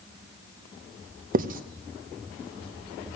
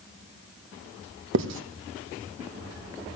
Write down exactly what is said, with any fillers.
(no speech)